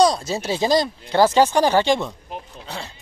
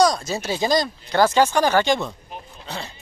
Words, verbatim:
Jentri ekan ham. Kraskasi qanaqa aka bu?